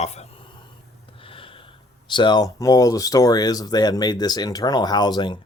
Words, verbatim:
off. So, moral of the story is, if they had made this internal housing